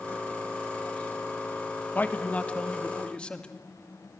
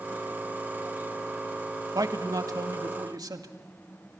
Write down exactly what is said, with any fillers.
Why could you not tell me before you sent him?